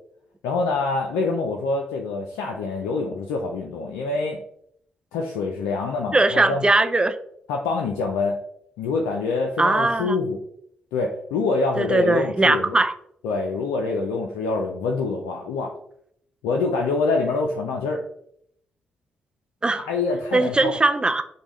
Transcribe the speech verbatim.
然后呢，为什么我说这个夏天游泳是最好运动？因为它水是凉的嘛，热上加热，它帮你降温，你会感觉非常的舒服。对，如果要是对对对凉快，对，如果这个游泳池要是有温度的话，哇，我就感觉我在里面都喘不上气儿。啊，哎呀，但是真伤的。